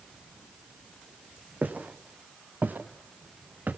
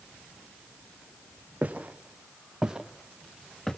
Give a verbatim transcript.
(no speech)